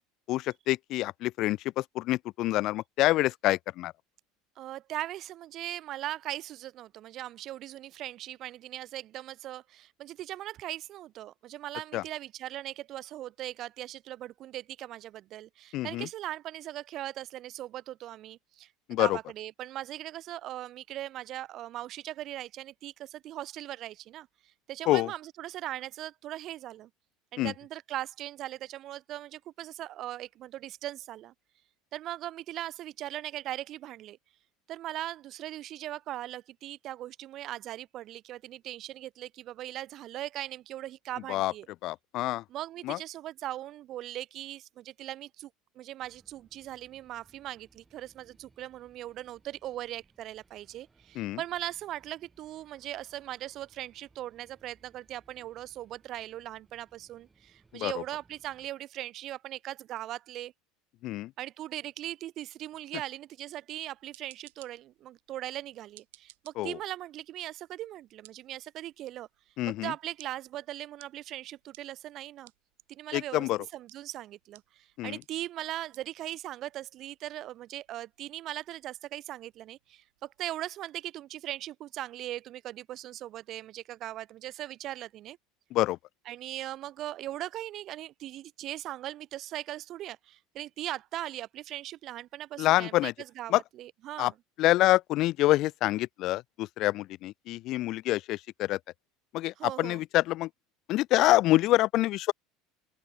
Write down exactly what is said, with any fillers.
होऊ शकते की आपली फ्रेंडशिपच पूर्ण तुटून जाणार, मग त्यावेळेस काय करणार? अ, त्यावेळेस म्हणजे मला काही सुचत नव्हतं. म्हणजे आमची एवढी जुनी फ्रेंडशिप आणि तिने असं एकदमच अ, म्हणजे तिच्या मनात काहीच नव्हतं. म्हणजे मला मी अच्छा. तिला विचारलं नाही, की "तू असं होतंय का?" ती अशी तुला भडकून देते का माझ्याबद्दल? हं, कारण की हं. असं लहानपणी सगळं खेळत असल्याने सोबत होतो आम्ही बरोबर. गावाकडे. पण माझं इकडे कसं अ, मी इकडे माझ्या अ, मावशीच्या घरी राहायची आणि ती कसं ती हॉस्टेलवर राहायची ना. हो. त्याच्यामुळे मग आमचं थोडंसं राहण्याचं थोडं हे झालं आणि हं, हं. त्यानंतर क्लास चेंज झाले त्याच्यामुळं तर म्हणजे खूपच असं अ, एक म्हणतो डिस्टन्स झाला. तर मग मी तिला असं विचारलं नाही, की डायरेक्टली भांडले. तर मला दुसऱ्या दिवशी जेव्हा कळालं, की ती त्या गोष्टीमुळे आजारी पडली किंवा तिने टेन्शन घेतलंय, की बाबा हिला झालंय काय नेमकी एवढं ही का भांडतीये? बाप रे बाप! हां. मग मी मग? तिच्यासोबत जाऊन बोलले, की स- म्हणजे तिला मी चूक म्हणजे माझी चूक जी झाली मी माफी मागितली. खरंच माझं चुकलं म्हणून मी एवढं नव्हतं ओव्हर रिएक्ट करायला पाहिजे. हं. पण मला असं वाटलं, की तू म्हणजे असं माझ्यासोबत फ्रेंडशिप तोडण्याचा प्रयत्न करते. आपण एवढं सोबत राहिलो लहानपणापासून. म्हणजे एवढं बरोबर. आपली चांगली एवढी फ्रेंडशिप आपण एकाच गावातले हं. आणि तू डायरेक्टली ती तिसरी मुलगी आली आणि तिच्यासाठी आपली फ्रेंडशिप तोडायला मग तोडायला निघाली मग हो. ती मला म्हटली, की "मी असं कधी म्हटलं? म्हणजे मी असं कधी केलं? हं, फक्त हं. आपले क्लास बदलले म्हणून आपली फ्रेंडशिप तुटेल असं नाही ना." तिने मला एकदम व्यवस्थित बरोबर. समजून सांगितलं आणि हं. ती मला जरी काही सांगत असली तर अ, म्हणजे अ, तिने मला तर जास्त काही सांगितलं नाही. फक्त एवढंच म्हणते, की "तुमची फ्रेंडशिप खूप चांगली आहे. तुम्ही कधीपासून सोबत आहे? म्हणजे एका गावात?" म्हणजे असं विचारलं तिने. बरोबर. आणि अ, मग अ, एवढं काही नाही आणि ती जी जे सांगेल मी तसं ऐकायलाच थोडी आहे. कारण ती आत्ता आली. आपली फ्रेंडशिप लहानपणापासून आहे. आपण लहानपणाची. एकाच मग गावातले हां. आपल्याला कोणी जेव्हा हे सांगितलं दुसऱ्या मुलीने, की ही मुलगी अशी-अशी करत आहे. मग हे हो, आपण नाही हो. विचारलं मग, म्हणजे त्या मुलीवर आपण नाही विश्वास